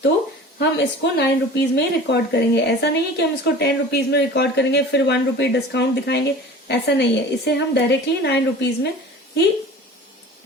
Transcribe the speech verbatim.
तो हम इसको नाइन रुपीज में रिकॉर्ड करेंगे। ऐसा नहीं है कि हम इसको टेन रुपीज में रिकॉर्ड करेंगे फिर वन रुपी डिस्काउंट दिखाएंगे, ऐसा नहीं है। इसे हम डायरेक्टली नाइन रुपीज में ही